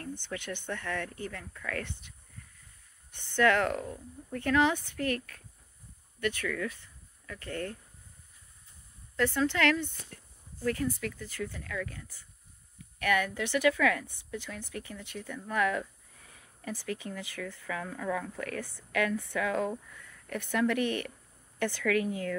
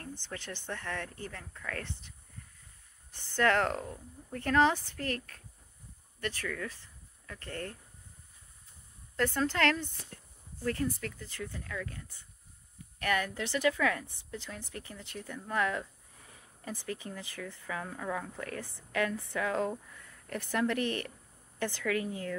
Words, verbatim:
things, which is the head, even Christ. So, we can all speak the truth, okay? But sometimes we can speak the truth in arrogance. And there's a difference between speaking the truth in love and speaking the truth from a wrong place. And so, if somebody is hurting you